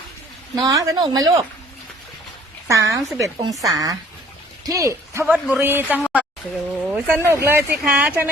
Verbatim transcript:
น้องสนุกไหมลูกสามสิบเอ็ดองศาที่ทวัดบุรีจังหวัดโอ้สนุกเลยสิคะใช่ไหม